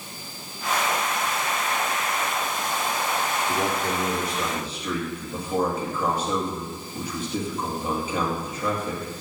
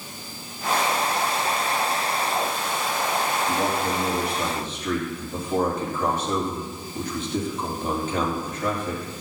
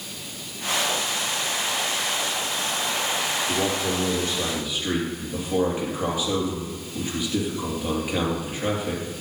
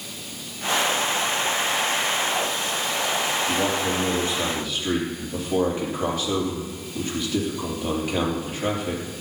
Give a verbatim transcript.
We walked on the other side of the street before I could cross over, which was difficult on account of the traffic.